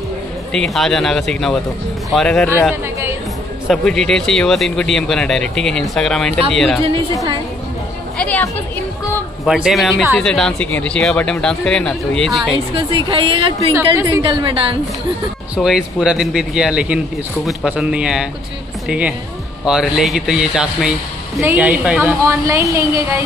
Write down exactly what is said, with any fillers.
ठीक है, आ जाना अगर सीखना हुआ तो। और अगर सब कुछ डिटेल चाहिए होगा तो इनको डीएम करना डायरेक्ट, ठीक है। इंस्टाग्राम हैंडल ये रहा। मुझे नहीं सिखाएं। अरे आपको इनको बर्थडे में हम इसी से डांस सीखेंगे। ऋषिका का बर्थडे में डांस करें ना, तो यही सिखाएंगे। इसको सिखाइएगा ट्विंकल ट्विंकल में डांस। सो गाइस पूरा दिन बीत गया, लेकिन इसको कुछ पसंद नहीं आया, ठीक है। और लेगी तो ये चास में ही, क्या ही फायदा। हम ऑनलाइन लेंगे गाइस।